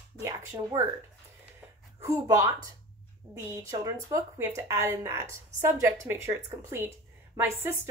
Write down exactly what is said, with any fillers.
the action word. Who bought the children's book? We have to add in that subject to make sure it's complete. My sister